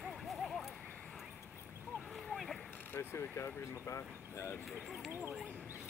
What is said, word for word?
I see the caviar in the back. Yeah, that's it.